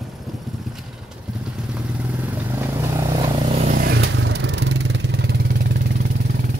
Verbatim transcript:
(no speech)